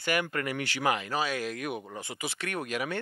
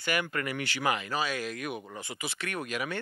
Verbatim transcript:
sempre nemici mai, no? E io lo sottoscrivo chiaramente.